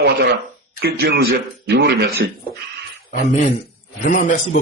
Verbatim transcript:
Ouattara. Que Dieu nous aide. Je vous remercie. Amen. Vraiment, merci beaucoup.